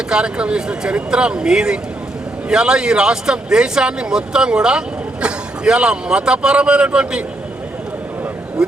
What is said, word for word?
కార్యక్రమం చేసిన చరిత్ర మీది. ఇలా ఈ రాష్ట్రం దేశాన్ని మొత్తం కూడా ఇలా మతపరమైనటువంటి